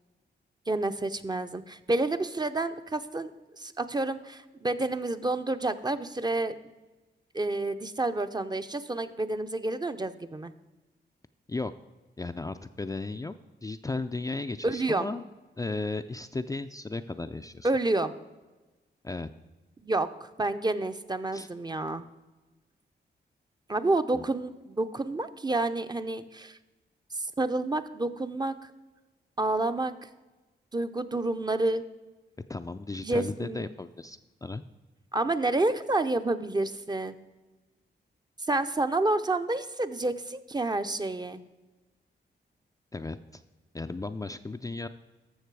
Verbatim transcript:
Gene seçmezdim. Belirli bir süreden kastın, atıyorum bedenimizi donduracaklar. Bir süre e, dijital bir ortamda yaşayacağız. Sonra bedenimize geri döneceğiz gibi mi? Yok. Yani artık bedenin yok. Dijital dünyaya geçiyorsun Ölüyorum. ama e, istediğin süre kadar yaşıyorsun. Ölüyorum. Evet. Yok. Ben gene istemezdim ya. Abi o dokun dokunmak, yani hani sarılmak, dokunmak, ağlamak, duygu durumları, E tamam, jest. dijitalde de yapabilirsin bunları. Ama nereye kadar yapabilirsin? Sen sanal ortamda hissedeceksin ki her şeyi. Evet. Yani bambaşka bir dünya